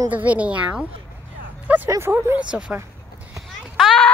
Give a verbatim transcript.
the video. It's been four minutes so far.